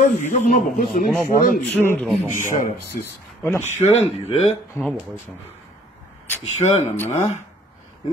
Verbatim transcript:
Deyir, buna baxırsan, işverən deyir. Cin duran adam. Şərəfsiz. İşverən deyir. Buna baxırsan. İşverənəm mənə.